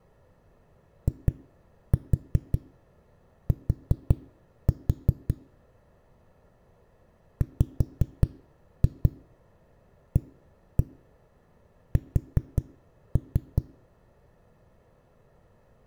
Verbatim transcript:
(no speech)